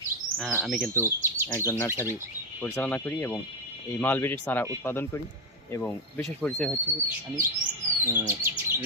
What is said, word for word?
আমি কিন্তু একজন নার্সারি পরিচালনা করি এবং এই মালবেরির চারা উৎপাদন করি এবং বিশেষ পরিচয় হচ্ছে আমি